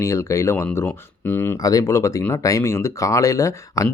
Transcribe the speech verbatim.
நீங்கள் கையில் வந்துடும். அதே போல் பார்த்திங்கன்னா டைமிங் வந்து காலையில் அஞ்சு